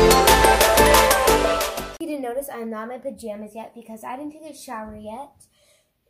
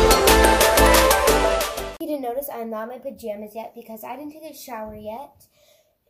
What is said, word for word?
You didn't notice I'm not in my pajamas yet because I didn't take a shower yet.